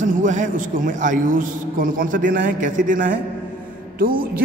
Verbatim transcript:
हुआ है उसको हमें आयुष कौन कौन सा देना है, कैसे देना है। तो